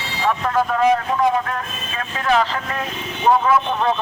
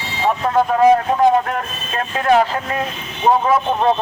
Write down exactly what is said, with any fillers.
আপনারা যারা এখনো আমাদের ক্যাম্পে আসেননি, অনুগ্রহপূর্বক